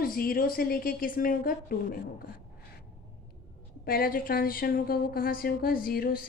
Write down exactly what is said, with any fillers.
Zero से लेके किस में होगा, टू में होगा। पहला जो ट्रांजिशन होगा वो कहाँ से होगा, ज़ीरो से